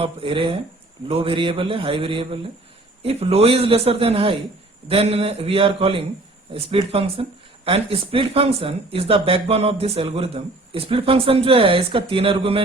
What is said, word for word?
of array है, low variable है, high variable है. If low is lesser than high, then we are calling split function. And split function is the backbone of this algorithm. Split function जो है इसका तीन argument